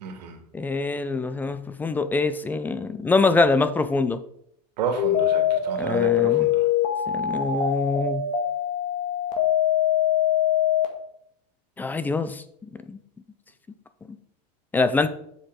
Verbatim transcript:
El océano más profundo es, eh, no el más grande, el más profundo. Profundo, exacto, estamos hablando de Ah, profundo. océano. Ay, Dios. El Atlántico.